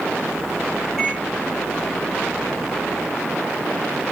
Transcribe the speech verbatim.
(no speech)